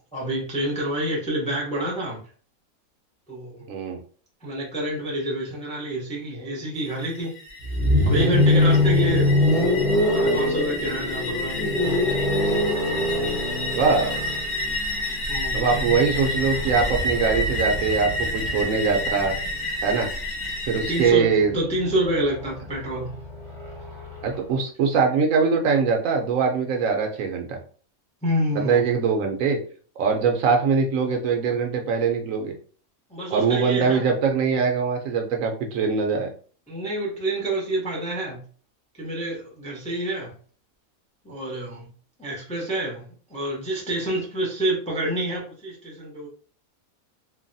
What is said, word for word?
अभी ट्रेन करवाई, actually bag बड़ा था तो हम्म। मैंने करंट में रिजर्वेशन करा ली, एसी की एसी की खाली थी। अब एक घंटे के रास्ते के लिए साढ़े पाँच सौ रुपये किराया देना पड़ रहा है। वाह। अब आप वही सोच लो कि आप अपनी गाड़ी से जाते, आपको कोई छोड़ने जाता है ना, फिर तीन सौ उसके तो तीन सौ रुपये का लगता था पेट्रोल। अ, तो उस उस आदमी का भी तो टाइम जाता, दो आदमी का जा रहा है छह घंटा, मतलब हम्म। एक एक दो घंटे। और जब साथ में निकलोगे तो एक डेढ़ घंटे पहले निकलोगे। बस और उसका वो ये बंदा है। भी जब तक नहीं आएगा वहां से, जब तक आपकी ट्रेन न जाए। नहीं, वो ट्रेन का बस ये फायदा है कि मेरे घर से ही है और एक्सप्रेस है, और जिस स्टेशन पे से पकड़नी है उसी स्टेशन पे